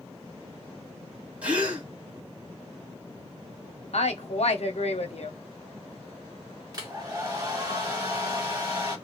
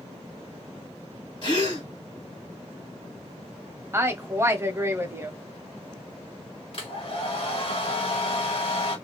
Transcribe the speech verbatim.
I quite agree with you.